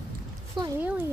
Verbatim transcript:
สวยไม่ไหว